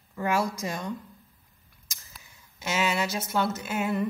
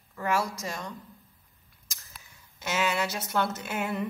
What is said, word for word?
router, and I just logged in